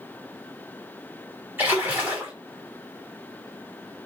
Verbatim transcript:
(no speech)